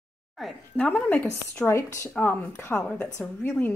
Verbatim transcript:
All right, now I'm going to make a striped um, collar that's a really